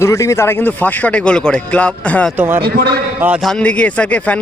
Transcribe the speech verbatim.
দুটো টিমই তারা কিন্তু ফার্স্ট শটে গোল করে। ক্লাব তোমার ধানদিঘি এসআরকে ফ্যান